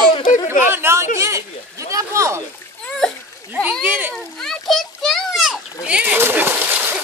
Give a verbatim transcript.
Come on, Noah, get it. Get that ball. You can get it. I can do it. Get it.